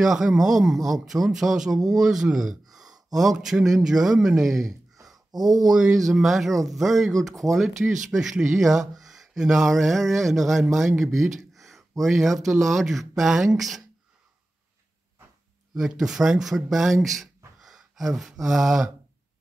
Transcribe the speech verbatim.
Joachim Homm, Auktionshaus of Ursel, auction in Germany. Always a matter of very good quality, especially here in our area, in the Rhein-Main-Gebiet, where you have the largest banks, like the Frankfurt banks, have uh,